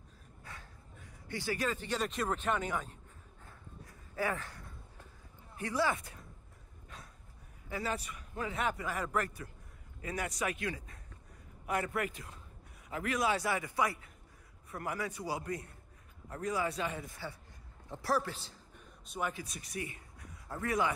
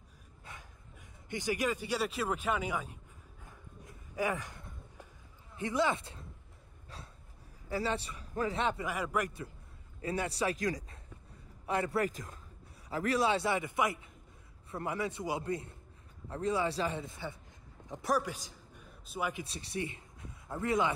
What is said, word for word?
He said, get it together, kid, we're counting on you. And he left. And that's when it happened. I had a breakthrough in that psych unit. I had a breakthrough. I realized I had to fight for my mental well-being. I realized I had to have a purpose so I could succeed. I realized